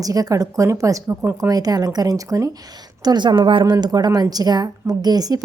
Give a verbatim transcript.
మంచిగా కడుక్కొని పసుపు కుంకుమ అయితే అలంకరించుకొని తులసి అమ్మవారి ముందు కూడా మంచిగా ముగ్గేసి